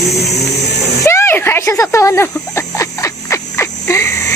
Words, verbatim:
Ay, wala siya sa tono.